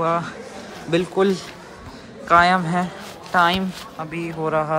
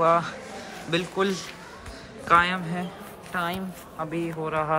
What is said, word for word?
बिल्कुल कायम है। टाइम अभी हो रहा